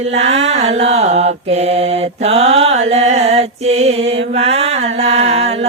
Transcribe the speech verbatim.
la lo ke thole chi ma la